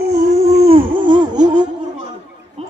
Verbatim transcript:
(no speech)